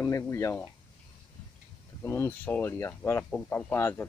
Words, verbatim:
mergulhão, ó. Tô tomando sol ali, ó. Agora há pouco tava com a asa